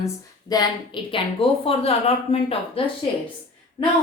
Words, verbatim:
then it can go for the allotment of the shares. Now